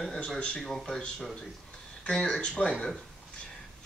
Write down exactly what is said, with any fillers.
As I see on page thirty. Can you explain that?